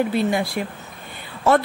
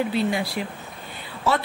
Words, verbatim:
বিন্যাসে।